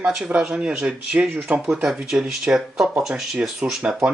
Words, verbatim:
macie wrażenie, że gdzieś już tą płytę widzieliście, to po części jest słuszne,